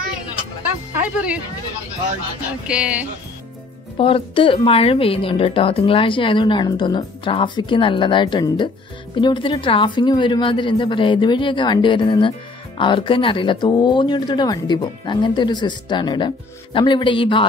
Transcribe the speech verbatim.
Hi പറയൂ. Okay. പുറത്ത് മഴ പെയ്യുന്നുണ്ട് കേട്ടോ. തിങ്കളാഴ്ച ആയതുകൊണ്ടാണെന്ന് തോന്നുന്നു. ട്രാഫിക് നല്ലതായിട്ടുണ്ട്. പിന്നെ ഇവിടുത്തെ ട്രാഫിക് ഒരുമാതിരി എന്താ പറയുക, ഇതുവഴിയൊക്കെ വണ്ടി വരുന്നതെന്ന് അവർക്ക് തന്നെ അറിയില്ല. തോന്നിയെടുത്തൂടെ വണ്ടി പോകും. അങ്ങനത്തെ ഒരു സിസ്റ്റമാണ് ഇവിടെ. നമ്മളിവിടെ ഈ ഭാഗം